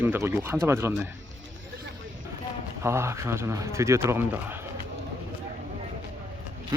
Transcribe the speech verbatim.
된다고 욕 한 사발 들었네. 아, 그나저나 드디어 들어갑니다.